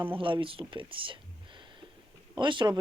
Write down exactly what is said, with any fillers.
могла відступитися. Ось робить